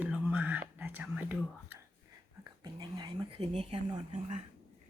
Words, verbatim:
ลงมาเราจะมาดูมันก็เป็นยังไงเมื่อคืนนี้แค่นอนข้างล่าง